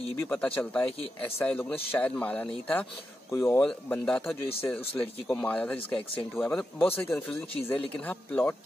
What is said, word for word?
ये भी पता चलता है कि एसआई लोग ने शायद मारा नहीं था, कोई और बंदा था जो इससे उस लड़की को मारा था जिसका एक्सीडेंट हुआ है। मतलब बहुत सारी कंफ्यूजिंग चीज़ है, लेकिन हाँ प्लॉट